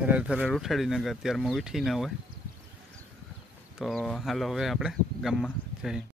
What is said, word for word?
ધરાર ધરાર ઉઠાડીને અત્યારમાં ઉઠી ના હોય તો હાલો હવે આપણે ગામમાં જઈએ.